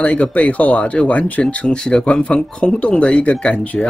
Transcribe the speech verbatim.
的一个背后啊，这完全承袭了官方空洞的一个感觉